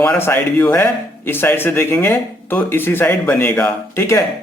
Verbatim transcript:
हमारा side view है, इस साइड से देखेंगे तो इसी साइड बनेगा। ठीक है,